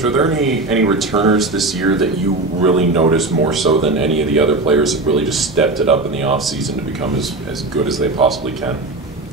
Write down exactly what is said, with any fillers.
Are there any, any returners this year that you really noticed more so than any of the other players that really just stepped it up in the offseason to become as, as good as they possibly can?